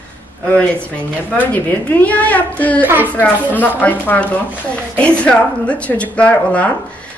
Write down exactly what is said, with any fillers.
öğretmenine böyle bir dünya yaptı. Etrafında, ay pardon, etrafında çocuklar olan